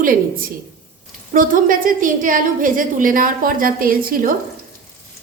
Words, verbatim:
তুলে নিচ্ছি। প্রথম ব্যাচে তিনটে আলু ভেজে তুলে নেওয়ার পর যা তেল ছিল